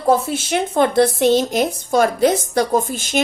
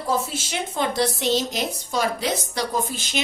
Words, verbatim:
coefficient for the same is, for this the coefficient